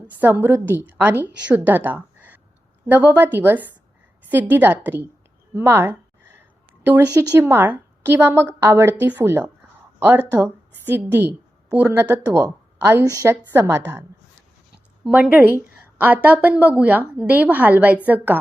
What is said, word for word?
समृद्धी आणि शुद्धता. नववा दिवस सिद्धिदात्री. माळ तुळशीची माळ किंवा मग आवडती फुलं. अर्थ सिद्धी, पूर्णतत्व, आयुष्यात समाधान. मंडळी, आता आपण बघूया देव हलवायचं का.